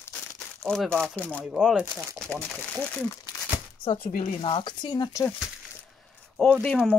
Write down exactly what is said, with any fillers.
Ove vafle moji vole, tako ponekad kupim. Sad su bili na akciji inače. Ovdje imamo